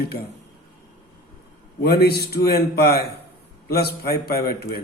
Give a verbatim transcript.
one is two n pi plus five pi by twelve.